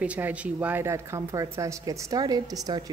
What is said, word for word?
bit.ly.com forward slash get started to start your